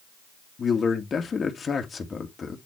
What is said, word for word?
We learn definite facts about them.